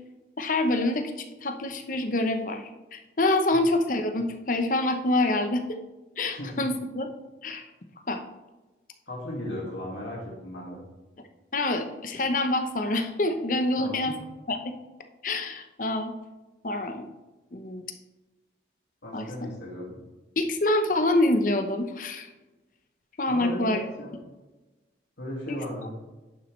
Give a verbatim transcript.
Her bölümde küçük tatlış bir görev var. Nedense onu çok seviyordum. Çok hani şu an aklıma geldi. Ansızın. Bak. Nasıl geliyor kulağa merak ettim ben de. Ha, şeyden bak sonra. Google'a yaz. Aa, Sonra. Hmm, Başka ne Başka. hissediyordun? X-Men falan izliyordum. Şu an Aa aklıma evet geldi. ya. Böyle bir şey X- vardı.